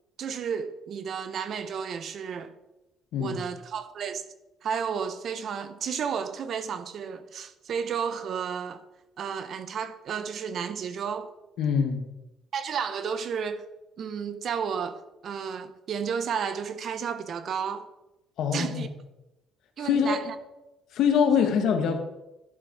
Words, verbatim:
就是你的南美洲也是我的 top list，、嗯、还有我非常，其实我特别想去非洲和呃 Antarctica 呃就是南极洲，嗯，但这两个都是嗯在我呃研究下来就是开销比较高。哦，因为南非洲会开销比较